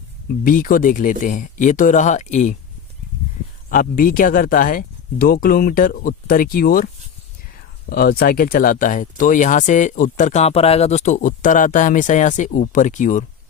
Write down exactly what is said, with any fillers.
B को देख लेते हैं। ये तो रहा ए। अब बी क्या करता है, दो किलोमीटर उत्तर की ओर साइकिल चलाता है। तो यहाँ से उत्तर कहाँ पर आएगा दोस्तों, उत्तर आता है हमेशा यहाँ से ऊपर की ओर।